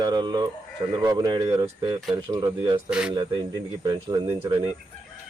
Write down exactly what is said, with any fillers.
చంద్రబాబు నాయుడు గారు వస్తే పెన్షన్లు రద్దు చేస్తారని లేకపోతే ఇంటింటికి పెన్షన్లు అందించరని